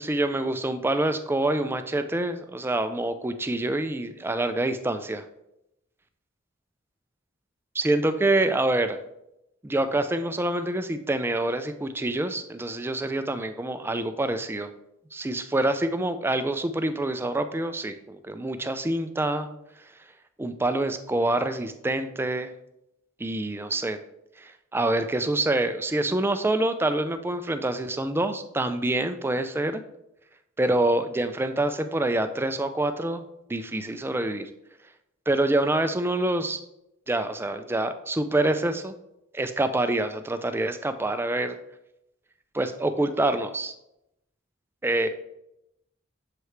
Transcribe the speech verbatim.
sencillo, me gusta un palo de escoba y un machete, o sea, modo cuchillo y a larga distancia. Siento que, a ver, yo acá tengo solamente que sí tenedores y cuchillos, entonces yo sería también como algo parecido. Si fuera así como algo súper improvisado rápido, sí, como que mucha cinta, un palo de escoba resistente y no sé, a ver qué sucede. Si es uno solo, tal vez me puedo enfrentar. Si son dos, también puede ser, pero ya enfrentarse por allá a tres o a cuatro, difícil sobrevivir. Pero ya una vez uno los, ya, o sea, ya superes eso, escaparía, o sea, trataría de escapar, a ver, pues ocultarnos. Eh,